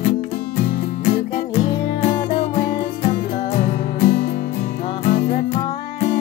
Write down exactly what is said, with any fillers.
(no speech)